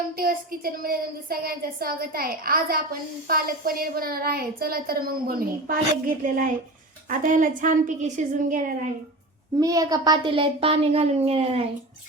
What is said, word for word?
TVS kitchen मध्ये तुमचं सगळ्यांचं स्वागत आहे. आज आपण पालक पनीर बनवणार आहे. चला तर मग बनवूया. पालक घेतलेला आहे. आता याला छानपैकी शिजवून घेणार आहे. मी एका पातेल्यात पाणी घालून घेणार आहे.